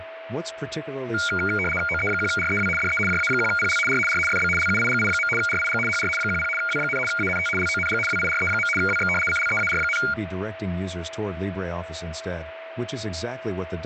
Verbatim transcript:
What's particularly surreal about the whole disagreement between the two office suites is that in his mailing list post of twenty sixteen, Jagielski actually suggested that perhaps the OpenOffice project should be directing users toward LibreOffice instead, which is exactly what the